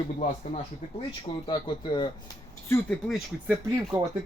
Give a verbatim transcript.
Будь ласка, нашу тепличку. Отак от, в цю тепличку, це плівкова тепличка.